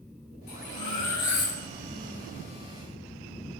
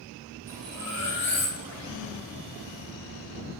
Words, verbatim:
(no speech)